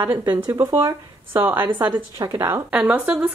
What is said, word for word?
I hadn't been to before, so I decided to check it out. And most of the